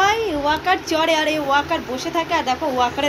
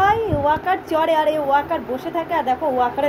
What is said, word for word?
ওয়াকার চড়ে আর এই ওয়াকার বসে থাকে আর দেখো ওয়াকারের